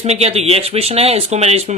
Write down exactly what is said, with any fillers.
इसमें क्या, तो ये एक्सप्रेशन है, इसको मैंने इसमें